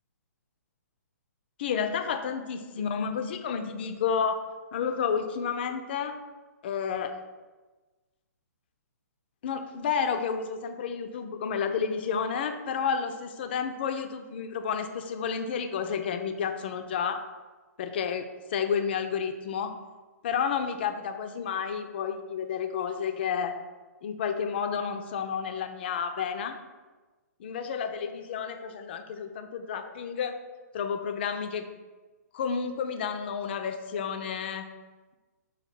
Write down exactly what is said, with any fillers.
Sì, in realtà fa tantissimo, ma così come ti dico, non lo so, ultimamente, eh, non- vero che uso sempre YouTube come la televisione, però allo stesso tempo YouTube mi propone spesso e volentieri cose che mi piacciono già, perché segue il mio algoritmo, però non mi capita quasi mai poi di vedere cose che in qualche modo non sono nella mia vena. Invece la televisione, facendo anche soltanto zapping, trovo programmi che comunque mi danno una versione